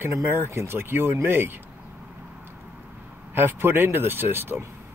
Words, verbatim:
Americans like you and me have put into the system.